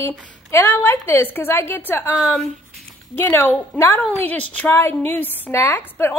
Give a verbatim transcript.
And I like this because I get to, um, you know, not only just try new snacks, but